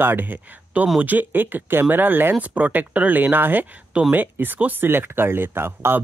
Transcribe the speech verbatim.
Card है। तो मुझे एक कैमरा लेंस प्रोटेक्टर लेना है, तो मैं इसको सिलेक्ट कर लेता हूँ। अब